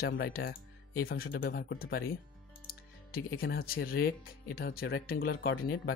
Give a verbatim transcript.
ক্ষেত্রে আমরা এটা এই ফাংশনটা ব্যবহার করতে পারি। ঠিক এখানে হচ্ছে রেক, এটা হচ্ছে রেক্টেঙ্গুলার কোঅর্ডিনেট বা